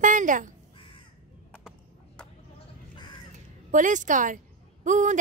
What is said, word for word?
Panda. Police car. Boom.